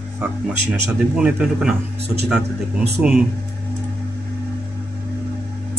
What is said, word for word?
fac mașini așa de bune, pentru că na, societate de consum,